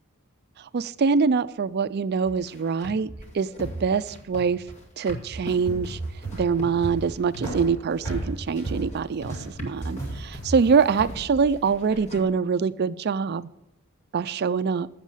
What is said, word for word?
Well, standing up for what you know is right is the best way f to change their mind as much as any person can change anybody else's mind. So you're actually already doing a really good job by showing up.